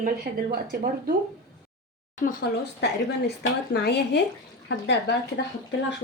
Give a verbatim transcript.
الملح دلوقتي برضو. اللحمه خلاص تقريبا استوت معايا اهي. هبدا بقى كده احط لها